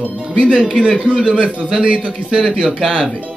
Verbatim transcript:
Mindenkinek küldöm ezt a zenét, aki szereti a kávét.